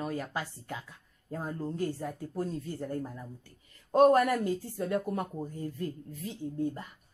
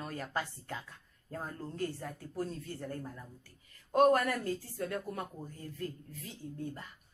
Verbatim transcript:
ya pasi kaka ya malonge ezate poni vie ezala imalamu te o wana métis babia koma ko rêver vie ebeba